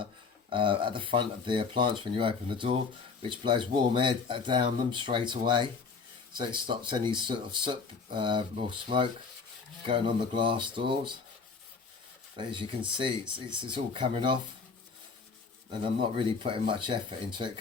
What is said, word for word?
uh, at the front of the appliance when you open the door, which blows warm air down them straight away, so it stops any sort of soot uh, or smoke going on the glass doors. But as you can see, it's, it's, it's all coming off, and I'm not really putting much effort into it